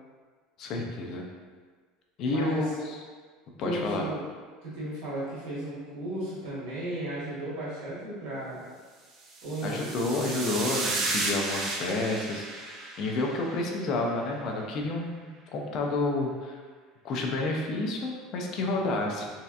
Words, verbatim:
certeza. E o. Mas Pode falar. tu, tu tinha me falado que fez um curso também, ajudou bastante pra. Ou não? Ajudou, ajudou, a conseguir algumas peças e ver o que eu precisava, né, mano? Eu queria um computador custo-benefício, mas que rodasse.